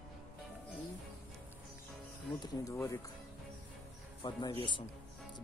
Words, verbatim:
Внутренний дворик под навесом.